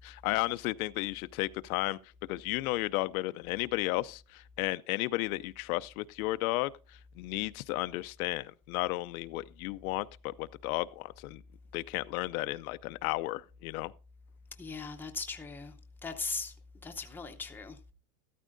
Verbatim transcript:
I honestly think that you should take the time because you know your dog better than anybody else, and anybody that you trust with your dog needs to understand not only what you want, but what the dog wants. And they can't learn that in like an hour, you know? Yeah, that's true. That's that's really true.